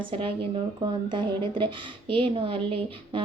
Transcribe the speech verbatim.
ಸರಿಯಾಗಿ ನೋಡ್ಕೊ ಅಂತ ಹೇಳಿದರೆ ಏನು ಅಲ್ಲಿ